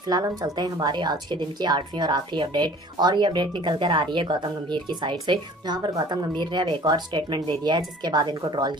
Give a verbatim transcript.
फिलहाल हम चलते हैं हमारे आज के दिन की आठवीं और आखिरी अपडेट, और ये अपडेट निकल कर आ रही है गौतम गंभीर की साइड से, जहां पर गौतम गंभीर ने अब एक और स्टेटमेंट दे दिया है जिसके बाद इनको ट्रोल